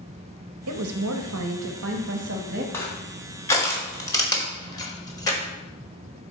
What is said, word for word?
It was mortifying to find myself there.